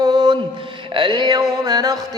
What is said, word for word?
اليوم نختم